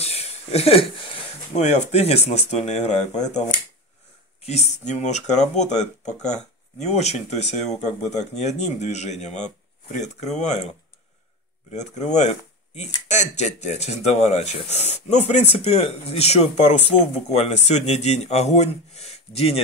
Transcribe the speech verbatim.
Ну, я в теннис настольный играю, поэтому кисть немножко работает, пока не очень. То есть я его как бы так не одним движением, а приоткрываю. Приоткрываю и доворачиваю. Ну, в принципе, еще пару слов буквально. Сегодня день огонь. День